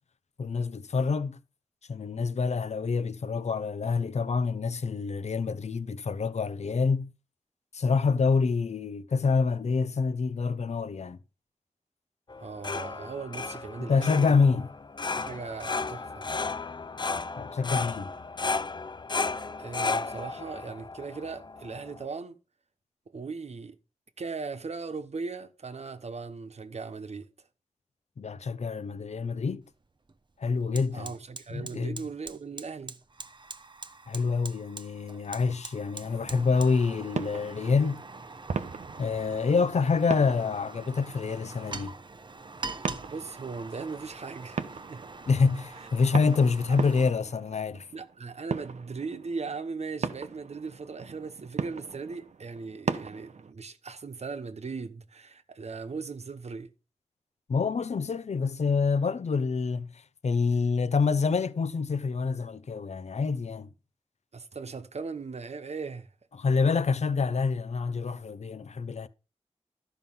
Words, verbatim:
كل الناس بتتفرج، عشان الناس بقى الأهلاوية بيتفرجوا على الأهلي، طبعا الناس الريال مدريد بيتفرجوا على الريال. صراحة الدوري كأس العالم للأندية السنة دي ضرب نار يعني. اه هو الماتش كمان أنت الاخير هتشجع ده مين؟ حاجه تحفه. هتشجع مين؟ آه بصراحه يعني كده كده الاهلي طبعا، وكفرقه اوروبيه فانا طبعا بشجع مدريد. هتشجع ريال مدريد ريال مدريد؟ حلو اه جدا. بشجع ريال مدريد جدا. والري- والاهلي. حلو أوي يعني، عايش يعني، أنا بحب أوي الريال. آه، إيه أكتر حاجة عجبتك في الريال السنة دي؟ بص هو مبدئيا مفيش حاجه. مفيش حاجة، أنت مش بتحب الريال أصلا أنا عارف. لا انا مدريدي يا عم، ماشي بقيت مدريدي الفتره الاخيره، بس الفكره ان السنه دي يعني يعني مش احسن سنه لمدريد، ده موسم صفري. ما هو موسم صفري بس، آه، برضو ال... ال... طب ما الزمالك موسم صفري وأنا زملكاوي يعني عادي يعني. بس انت مش هتقارن ايه ايه. خلي بالك أشجع الأهلي لأن أنا عندي روح رياضية، أنا بحب الأهلي.